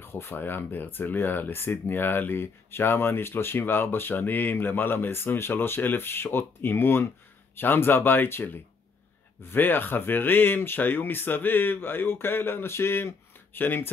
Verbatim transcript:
חוף הים בהרצליה, לסידני היה לי, שם אני שלושים וארבע שנים, למעלה מ-עשרים ושלוש אלף שעות אימון, שם זה הבית שלי. והחברים שהיו מסביב, היו כאלה אנשים שנמצאים,